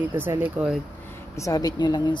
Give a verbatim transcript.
dito sa likod, isabit nyo lang yung